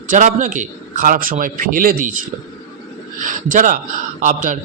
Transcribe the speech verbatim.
যারা আপনাকে খারাপ সময় ফেলে দিয়েছিল, যারা আপনার